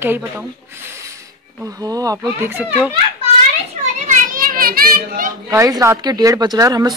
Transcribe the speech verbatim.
क्या ही बताऊं। ओहो आप लोग देख सकते हो गाइस, रात के डेढ़ बज रहे हैं और हमें